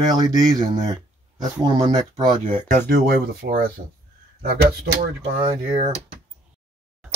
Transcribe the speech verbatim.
L E Ds in there. That's one of my next projects. Guys, do away with the fluorescent. And I've got storage behind here.